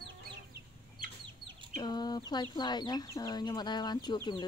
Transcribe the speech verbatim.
Play play nhá, nhưng mà đây bạn chụp chừng